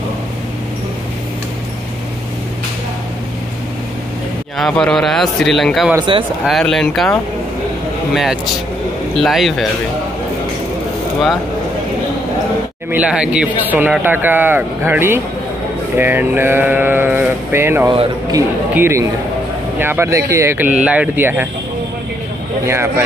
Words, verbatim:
यहाँ पर हो रहा है श्रीलंका वर्सेस आयरलैंड का मैच, लाइव है अभी। वाह, ये मिला है गिफ्ट, सोनाटा का घड़ी एंड पेन और की, की रिंग। यहाँ पर देखिए एक लाइट दिया है यहाँ पर।